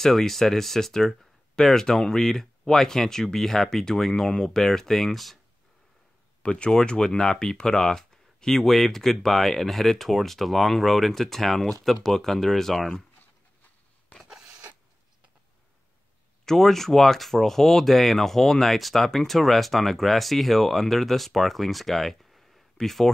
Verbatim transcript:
"Silly," said his sister. "Bears don't read. Why can't you be happy doing normal bear things?" But George would not be put off. He waved goodbye and headed towards the long road into town with the book under his arm. George walked for a whole day and a whole night, stopping to rest on a grassy hill under the sparkling sky. Before